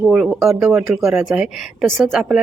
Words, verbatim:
अर्धवर्तुळ करायचं आहे. तसंच आपल्याला